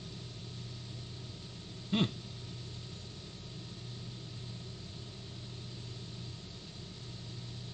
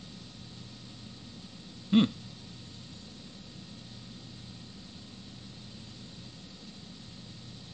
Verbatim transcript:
Hmm.